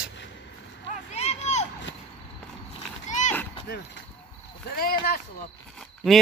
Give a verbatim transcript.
Diego! Diego! Це не є наша лапка.